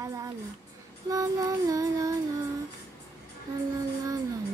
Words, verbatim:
La la la la la la la la la la la.